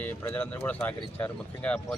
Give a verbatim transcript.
ప్రజలందరూ కూడా సహకరించారు. ముఖ్యంగా